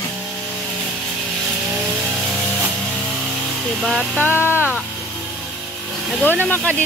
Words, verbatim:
Si bata. Nagawa naman ka din.